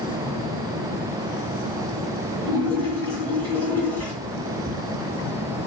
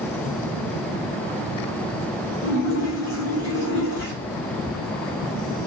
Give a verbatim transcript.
(no speech)